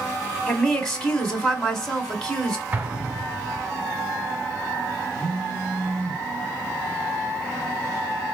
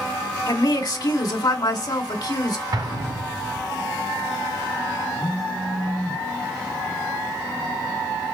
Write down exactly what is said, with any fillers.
and me excuse if I myself accuse.